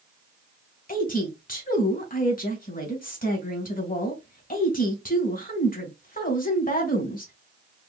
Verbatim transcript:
"Eighty-two!" I ejaculated, staggering to the wall. "Eighty-two hundred thousand baboons!